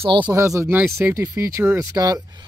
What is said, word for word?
also has a nice safety feature. It's got